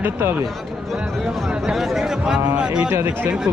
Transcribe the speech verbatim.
দেখতে হবে। এইটা দেখছেন খুব